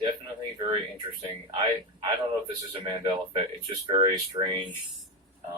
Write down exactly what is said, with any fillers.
definitely very interesting. I, I don't know if this is a Mandela effect. It's just very strange. Um,